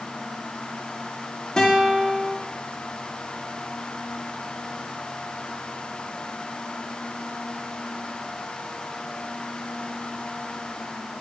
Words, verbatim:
(no speech)